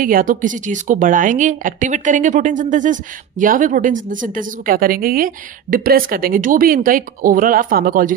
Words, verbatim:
या तो किसी चीज को बढ़ाएंगे, एक्टिवेट करेंगे प्रोटीन सिंथेसिस, या फिर प्रोटीन सिंथेसिस को क्या करेंगे, ये डिप्रेस कर देंगे। जो भी इनका एक ओवरऑल आप फार्माकोलॉजी